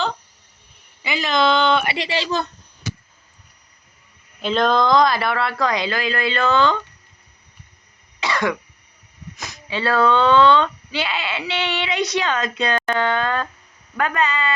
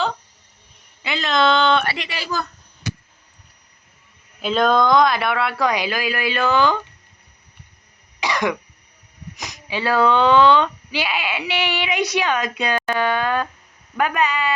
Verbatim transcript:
Hello, adik tak ibu? Hello, ada orang ke? Hello, hello, hello. Hello, ni ni Raisya ke? Bye bye.